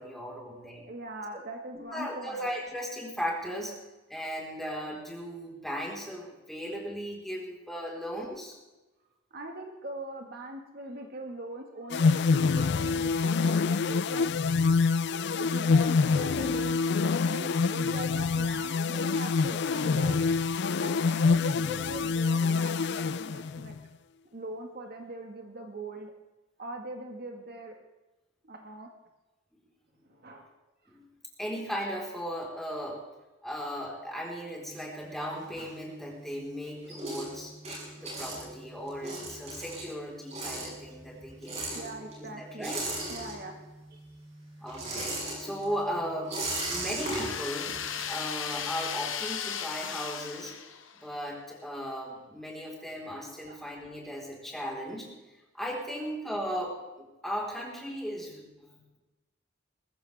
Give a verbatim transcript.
your own name. Yeah, that is one Uh, those point. are interesting factors. And uh, do banks availably give uh, loans? I think uh, banks will be give loans only to individuals because when when we are saving uh, we are not planning to have future, so they will give uh, like loan for them. They will give the gold or they will give their uh, Any kind of, uh, uh, uh, I mean, it's like a down payment that they make towards the property, or it's a security kind of thing that they give. yeah, Is that exactly. right? Yeah, yeah. Okay. So uh, many people uh, are opting to buy houses, but uh, many of them are still finding it as a challenge. I think uh, our country is